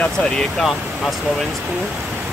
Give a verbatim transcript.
Rieka na Slovensku.